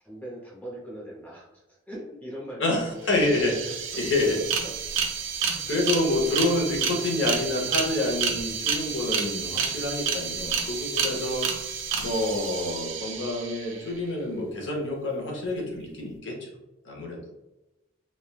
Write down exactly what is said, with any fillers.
"담배는 단번에 끊어야 된다." 이런 말씀이신가요? 아 예. 예. 그래도 뭐 들어오는 니코틴 양이나 타르 양이 줄는 거는 확실하니깐요. 그 부분에서 뭐 건강에 줄이면은 뭐 개선 효과는 확실하게 좀 있긴 있겠죠, 아무래도.